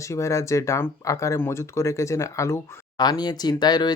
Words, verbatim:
চাষি ভাইরা যে ডাম্প আকারে মজুত করে রেখেছেন আলু তা নিয়ে চিন্তায় রয়েছে।